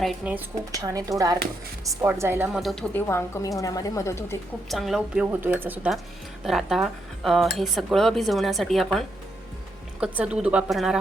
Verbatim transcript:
Brightness खूप छान आहे, तो डार्क स्पॉट जायला मदत होते, वांग कमी होण्यामध्ये मदत होते, खूप चांगला उपयोग होतो याचासुद्धा. तर आता हे सगळं भिजवण्यासाठी आपण कच्चं दूध वापरणार आहोत.